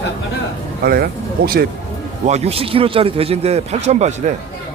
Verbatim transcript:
อะไรนะหกสิบ와 육십 킬로그램짜리 돼지인데 팔천 바트이래